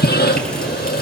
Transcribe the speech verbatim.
(no speech)